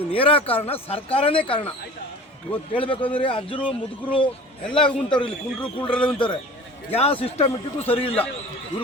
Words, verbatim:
ನೇರ ಕಾರಣ ಸರ್ಕಾರನೇ ಕಾರಣ. ಇವತ್ತು ಹೇಳ್ಬೇಕಂದ್ರೆ ಅಜ್ಜರು ಮುದುಕರು ಎಲ್ಲ ಕುಂತವ್ರು, ಇಲ್ಲಿ ಕುಂಡ್ರು ಕುಂಡ್ರೆಲ್ಲ ಕುಂತಾರೆ. ಯಾವ ಸಿಸ್ಟಮೆಟಿಕ್ಕು ಸರಿ ಇಲ್ಲ.